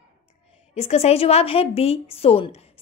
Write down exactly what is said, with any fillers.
इसका सही जवाब है बी, सोन।